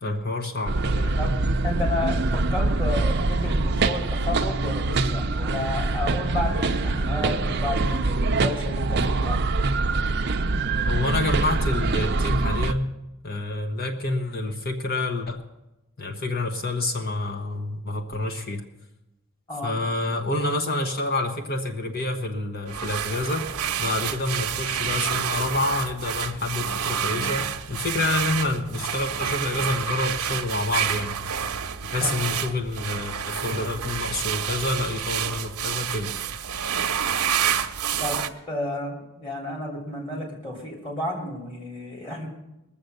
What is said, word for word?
الحوار صعب. طب انت انا فكرت تدرس مشروع التخرج ولا لسه؟ ولا اقول بعد الامتحانات وبعد الدراسه اللي انت فيها؟ هو أنا جمعت التيم حاليا، آه، لكن الفكرة يعني الفكرة نفسها لسه ما ما فكرناش فيها. اه. فقلنا مثلا نشتغل على فكرة تجريبية في ال- في الأجازة. بعد كده لما نخش بقى سنة رابعة نبدأ بقى نحدد فكرة كويسة. الفكرة يعني إن إحنا نشتغل في فترة الأجازة، نجرب الشغل مع بعض يعني، بحيث إن ايوه. نشوف ال- القدرات من نقص كذا، لا يطور منه كذا كده. طب آه، يعني انا بتمنى لك التوفيق طبعا، واحنا